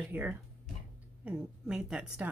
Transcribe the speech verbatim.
here and made that stop.